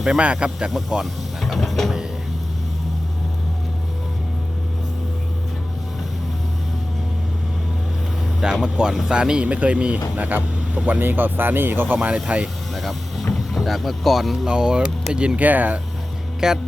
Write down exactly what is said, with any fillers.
ไปมากครับจากเมื่อก่อนนะครับจากเมื่อก่อนซานี่ไม่เคยมีนะครับทุกวันนี้ก็ซานี่ก็เข้ามาในไทยนะครับจากเมื่อก่อนเราได้ยินแค่แค่